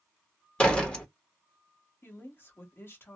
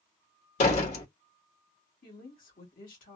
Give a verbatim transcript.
He links with Ishtar.